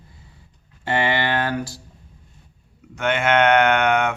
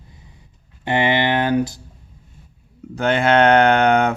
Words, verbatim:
and they have